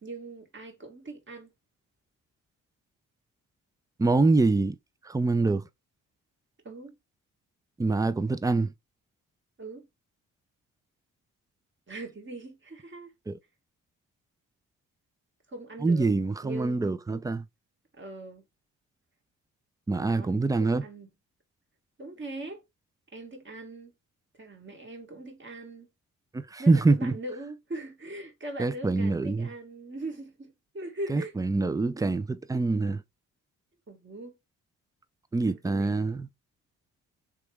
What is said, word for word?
nhưng ai cũng thích ăn. Món gì không ăn được Ừ, nhưng mà ai cũng thích ăn? ừ. Cái gì? Được. Không ăn Món được gì mà không ăn được nhưng hả ta? ờ Mà ai cũng thích ăn hết? ăn. Đúng thế. Em thích ăn, chắc là mẹ em cũng thích ăn, nhất là các bạn nữ. Các bạn Các nữ bạn càng thích nữ, ăn. các bạn nữ càng thích ăn nè. Ừ, Món gì ta?